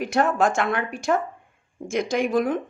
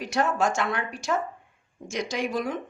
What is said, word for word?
পিঠা বা চানার পিঠা যেটাই বলুন